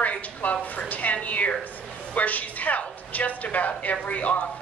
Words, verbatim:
Age Club for ten years, where she's held just about every office.